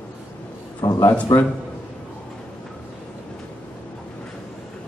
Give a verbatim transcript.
Front lat spread.